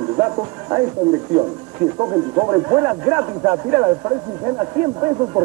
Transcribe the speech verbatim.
Datos a esta dirección. Si escogen tu sobre, vuelas gratis a tirar al precio y gana cien pesos por